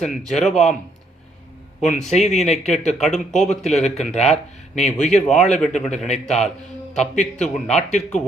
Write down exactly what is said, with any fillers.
ஜெரொபாம் உன் செய்தியினை கேட்டு கடும் கோபத்தில் இருக்கின்றார். நீ உயிர் வாழ வேண்டும் என்று நினைத்தால் தப்பித்து உன் நாட்டிற்கு